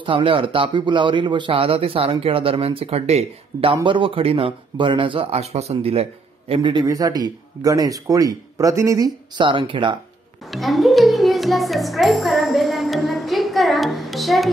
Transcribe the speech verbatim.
थांबल्यावर तापी पुलावरील व शहादा ते सारंगखेडा दरम्यानचे खड्डे डांबर व खडीनं भरण्याचं आश्वासन दिलंय. एमडीटीव्ही साठी गणेश कोळी, प्रतिनिधी सारंगखेडा. एमडीटीव्ही न्यूजला सबस्क्राइब करा, बेल आयकॉनला क्लिक करा, शेअर